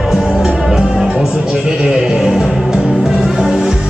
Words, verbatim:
La famosa C D